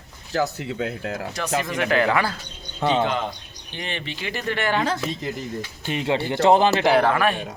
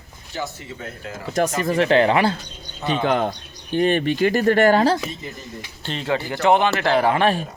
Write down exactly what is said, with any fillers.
ਪਚਾਸੀ ਕੁ ਪੈਸੇ ਟਾਇਰ ਪਚਾਸੀ ਪੈਸੇ ਟਾਇਰ ਹੈ ਨਾ ਠੀਕ ਆ ਇਹ ਬੀ ਕੇ ਟੀ ਦੇ ਟਾਇਰ ਹੈ ਨਾ ਬੀ ਕੇ ਟੀ ਦੇ ਠੀਕ ਆ ਠੀਕ ਆ ਚੌਦਾਂ ਦੇ ਟਾਇਰ ਆ ਹੈ ਨਾ ਇਹ